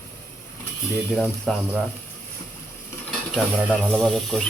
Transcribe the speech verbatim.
দিয়ে দিলাম চামড়া চামড়াটা ভালোভাবে কষে